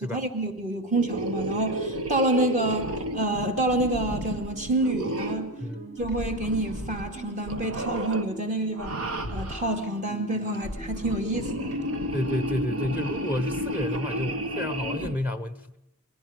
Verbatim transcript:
对吧？它有有有有空调嘛，然后到了那个呃，到了那个叫什么青旅呢，嗯，就会给你发床单被套，然后你就在那个地方呃套床单被套还，还挺有意思的。对对对对对，就如果是四个人的话，就非常好，完全没啥问题。